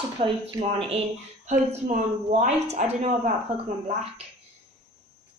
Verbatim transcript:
the Pokemon in Pokemon White. I don't know about Pokemon Black.